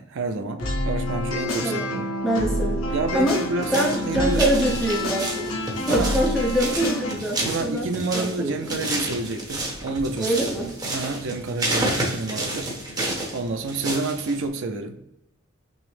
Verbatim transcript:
Her zaman. Barış Manço'yu en çok seviyorum. Ben de seviyorum. Ya ben biraz ben Cem Karaca'cıyım ben. Barış Manço'yu Cem Karaca'cı. Ben iki numaranı da Cem Karaca'yı söyleyecektim. Onu da çok öyle seviyorum. Ha, Cem Karaca'yı iki numaradır. Ondan sonra Sezen Aksu'yu çok severim.